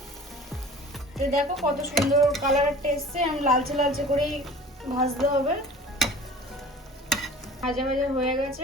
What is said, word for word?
তো দেখো কত সুন্দর কালারটা এসছে। আমি লালচে লালচে করেই ভাজতে হবে। ভাজা ভাজা হয়ে গেছে।